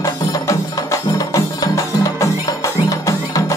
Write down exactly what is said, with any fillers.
(no speech)